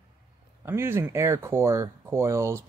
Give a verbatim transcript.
I'm using air core coils,